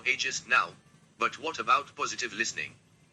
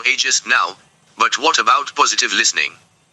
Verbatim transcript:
ages now, but what about positive listening?